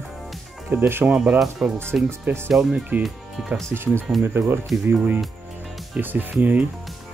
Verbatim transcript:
Quero deixar um abraço para você em especial, né, que, que tá assistindo nesse momento agora, que viu aí esse fim aí.